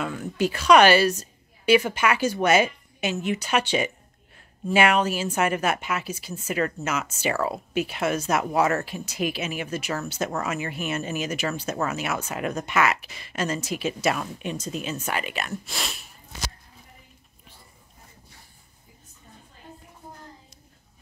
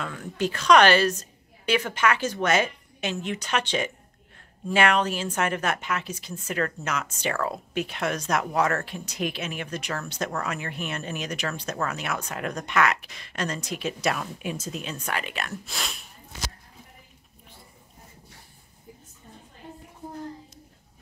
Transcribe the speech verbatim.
Um, because if a pack is wet and you touch it, now the inside of that pack is considered not sterile, because that water can take any of the germs that were on your hand, any of the germs that were on the outside of the pack, and then take it down into the inside again.